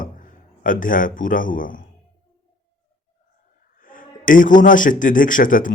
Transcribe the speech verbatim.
अध्याय पूरा हुआ। एकोणीसशे तेहत्तर